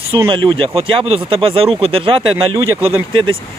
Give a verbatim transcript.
Су на людях. От я буду за тебе за руку держати на людях, коли будемо йти десь